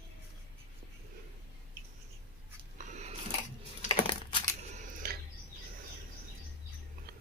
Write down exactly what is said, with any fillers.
(no speech)